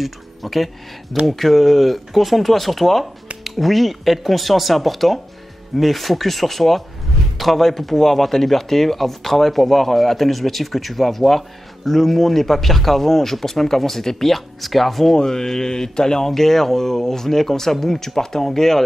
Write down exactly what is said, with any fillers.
du tout. Ok, donc euh, concentre-toi sur toi. Oui, être conscient c'est important, mais focus sur soi. Travaille pour pouvoir avoir ta liberté, travaille pour avoir euh, atteindre les objectifs que tu veux avoir. Le monde n'est pas pire qu'avant, je pense même qu'avant c'était pire. Parce qu'avant, euh, tu allais en guerre, euh, on venait comme ça, boum, tu partais en guerre.